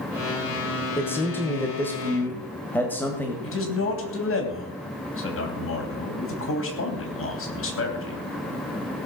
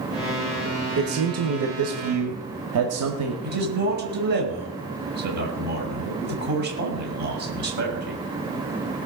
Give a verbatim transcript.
It seemed to me that this view had something... It is not a dilemma, said Doctor Morgan, with the corresponding loss of asperity.